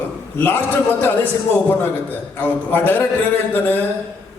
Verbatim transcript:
Last ಮತ್ತೆ ಅದೇ cinema open ಆಗುತ್ತೆ. ಆ ಡೈರೆಕ್ಟರ್ ಏನ್ ಹೇಳ್ತಾನೆ,